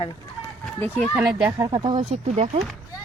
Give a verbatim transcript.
দেখি এখানে দেখার কথা বলছে, একটু দেখাই।